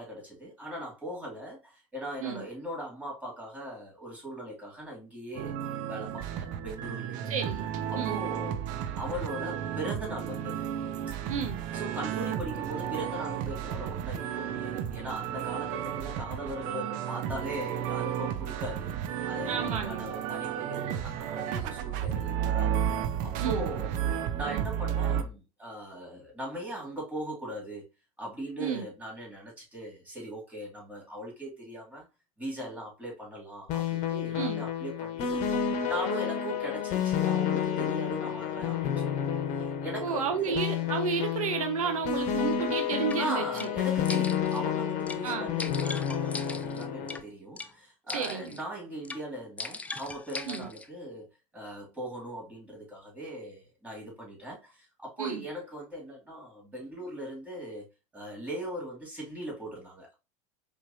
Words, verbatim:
கிடைச்சது. ஆனா நான் போகல. ஏன்னா என்னோட ம். என்னோட அம்மா, அப்பாக்காக ஒரு சூழ்நிலைக்காக நான் இங்கேயே வேலை பார்த்தேன் பெங்களூர்லயே. சரி. அப்போ ம். அவளோட பிறந்த நாள் வந்தது. ம். ஸோ கல்லூரி படிக்கும்போது பிறந்த நாள் வந்து என்னால ஒண்ணா இருக்க முடியாது. ஏன்னா அந்த காலகட்டத்தில காதலர்கள பார்த்தாலே யாருக்கும் புடிக்காது. அது ஆமாங்க. எனக்கான தனிப்பட்ட அந்த சூழ்நிலை இருந்ததால. அப்போ ம். நான் என்ன பண்ணேன், அ நம்ம ஏன் அங்க போகக்கூடாது அப்படின்னு ம். நானே நெனச்சுட்டு, சரி ஓகே நம்ம அவளுக்கே தெரியாம விசா எல்லாம் அப்ளை பண்ணலாம் அப்படின்ட்டு எல்லாமே ம். அப்ளை பண்ணி, நானும் எனக்கும் கிடைச்சிருச்சு. அவங்களுக்கும் தெரியாது நான் வர்றேன் அப்படின்னு சொல்லிட்டு. ஓ! எனக்கு அவங்க வந்து இரு அவங்க இருக்கிற இடம்லாம் ஆனா உங்களுக்கு முன்கூட்டியே தெரிஞ்சே ஆ போச்சு. எனக்கு தெரியும். அவங்க வந்து ஆ. நியூசிலாந்துல இருந்தாங்க எல்லாமே எனக்கு தெரியும். அ சரிங்க. நான் இங்க இந்தியால இருந்தேன். அவங்க பிறந்த ம். நாளுக்கு அ போகணும் அப்படின்றதுக்காகவே நான் இது பண்ணிட்டேன். அப்போ ம். எனக்கு வந்து என்னன்னா, பெங்களூர்ல இருந்து அ லே ஓவர் வந்து சிட்னில போட்டிருந்தாங்க.